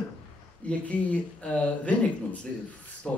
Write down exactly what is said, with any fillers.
який е, виникнув з того